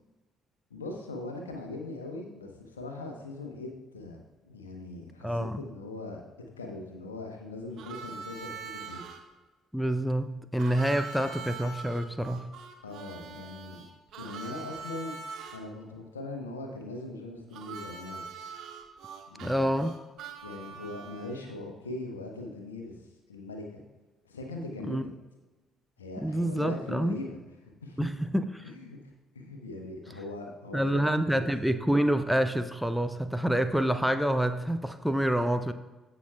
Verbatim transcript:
بص هو انا كان عاجبني قوي، بس بصراحه سيزون تمانية يعني حسيت اه ان هو اتكروت، اللي هو احنا لازم نخش المسلسل في سيزون تمانية. بالظبط، النهاية بتاعته كانت وحشة أوي بصراحة. اه يعني يعني انا اصلا انا كنت مقتنع ان هو كان لازم جون سنو يبقى الملك. اه. يعني هو معلش هو اوكي هو قتل دينيريس الملكه، بس هي كانت اتجننت. م. هي هي طلعت بالظبط اه. مجنونه. يعني هو هو قال لها انت فعلا. هتبقي كوين اوف اشز، خلاص هتحرقي كل حاجة وهتحكمي رماد.